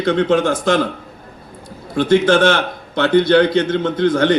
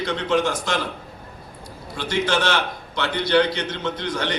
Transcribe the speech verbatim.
कमी पडत असताना प्रतीकदादा पाटील ज्यावेळी केंद्रीय मंत्री झाले